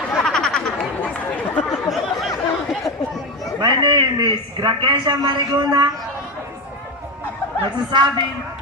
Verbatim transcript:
My name is Grakesia Mariguna. Nagsasabi